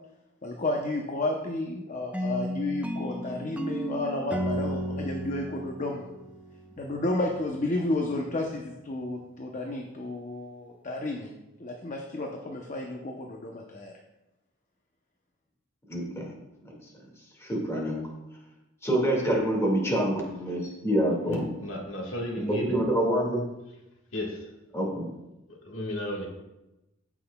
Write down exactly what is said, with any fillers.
walikuwa hajui yuko wapi, hajui yuko Tarime wala watu wanao kwenye mji wake Dodoma. Na Dodoma it was believed it was all transit to to Dani to Tarime, lakini nafikiri watakuwa wamefanya yuko huko Dodoma tayari. Okay, makes sense. Shukrani. So guys, karibuni kwa michango. Tumesikia hapo. Na na swali lingine. Unataka kuanza? Yes. Okay. Mimi nalo